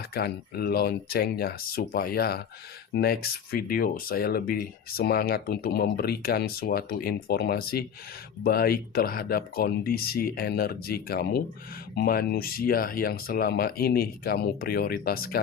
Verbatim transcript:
Akan loncengnya supaya next video saya lebih semangat untuk memberikan suatu informasi baik terhadap kondisi energi kamu, manusia yang selama ini kamu prioritaskan